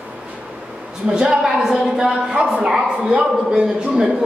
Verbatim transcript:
ثم جاء بعد ذلك حرف العطف ليربط بين الجملة الأولى